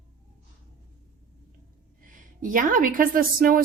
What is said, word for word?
Yeah, because the snow is